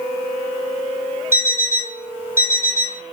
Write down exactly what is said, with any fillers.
(no speech)